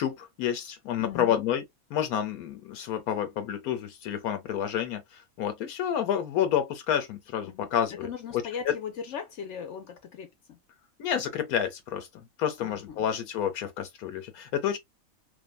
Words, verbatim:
Чуб есть, он на Мгм. проводной. Можно н свой по по блютузу с телефона приложение. Вот и всё, в в воду опускаешь, он сразу Это показывает. нужно Очень стоять эт его держать или он как-то крепится? Не, закрепляется просто. Просто можно Ага. положить его вообще в кастрюлю и всё. Это оч